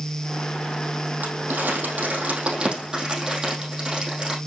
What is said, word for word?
(no speech)